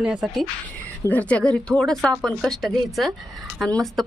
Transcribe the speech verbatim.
यासाठी घरच्या घरी थोडंसं आपण कष्ट घ्यायचं आणि मस्त